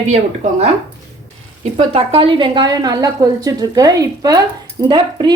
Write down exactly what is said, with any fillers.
கிரேவியை விட்டுக்கோங்க. இப்போ தக்காளி வெங்காயம் நல்லா கொதிச்சுட்ருக்கு. இப்போ இந்த ப்ரீ